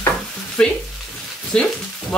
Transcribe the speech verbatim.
Three, two, one.